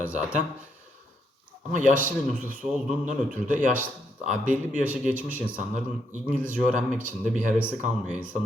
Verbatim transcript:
zaten. Ama yaşlı bir nüfusu olduğundan ötürü de yaşlı, belli bir yaşı geçmiş insanların İngilizce öğrenmek için de bir hevesi kalmıyor. İnsanın